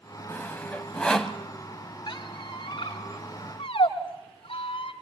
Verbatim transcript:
(no speech)